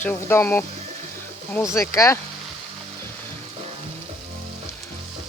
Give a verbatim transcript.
w domu muzykę.